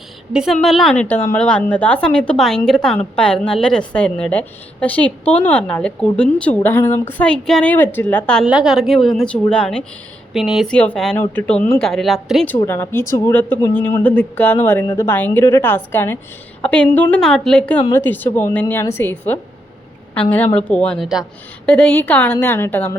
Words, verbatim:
ഡിസംബറിലാണ് കേട്ടോ നമ്മൾ വന്നത്. ആ സമയത്ത് ഭയങ്കര തണുപ്പായിരുന്നു, നല്ല രസമായിരുന്നു ഇവിടെ. പക്ഷേ ഇപ്പോൾ എന്ന് പറഞ്ഞാൽ കൊടും ചൂടാണ്, നമുക്ക് സഹിക്കാനേ പറ്റില്ല. തല കറങ്ങി വീഴുന്ന ചൂടാണ്. പിന്നെ എ സിയോ ഫാനോ ഇട്ടിട്ടൊന്നും കാര്യമില്ല, അത്രയും ചൂടാണ്. അപ്പോൾ ഈ ചൂടത്ത് കുഞ്ഞിനെ കൊണ്ട് നിൽക്കുക എന്ന് പറയുന്നത് ഭയങ്കര ഒരു ടാസ്ക്കാണ്. അപ്പോൾ എന്തുകൊണ്ട് നാട്ടിലേക്ക് നമ്മൾ തിരിച്ചു പോകുന്നത് തന്നെയാണ് സേഫ്. അങ്ങനെ നമ്മൾ പോവാണ് കേട്ടോ. അപ്പോൾ ഇത് ഈ കാണുന്നതാണ് കേട്ടോ നമ്മൾ